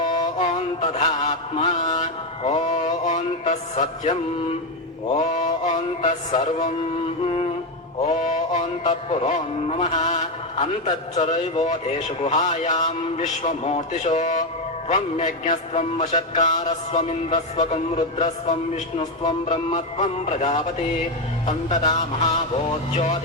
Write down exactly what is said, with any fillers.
ఓం తథాత్మా ఓం తత్సత్యం ఓం తత్సర్వం ఓం తత్పురో నమః అంతచ్చరైవోదేషు గుహాయాం విశ్వమూర్తిషో త్వం యజ్ఞస్త్వం వషట్కారస్వమింద్రస్వకం రుద్రస్వం విష్ణుస్త్వం బ్రహ్మత్వం ప్రజాపతి తం తదా మహాబోధ్యో